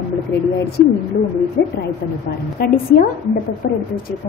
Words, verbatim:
உங்களுக்கு ரெடி ஆயிடுச்சு. நீங்களும் உங்கள் வீட்டில் ட்ரை பண்ணி பாருங்கள். கடைசியாக இந்த பெப்பர் எடுத்து வச்சுருக்கோம்